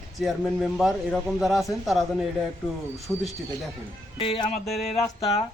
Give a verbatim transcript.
Chairman member এরকম যারা আছেন তারা যেন এটা একটু সুদৃষ্টিতে দেখেন। এই আমাদের এই রাস্তা